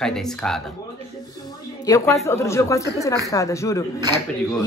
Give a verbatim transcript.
Cai da escada. Eu quase, outro dia eu quase que eu pensei na escada, juro. É perigoso.